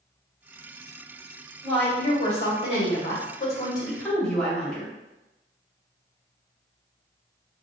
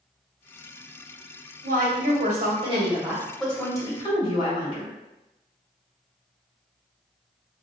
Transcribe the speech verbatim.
Why, you're worse off than any of us. What's going to become of you, I wonder?"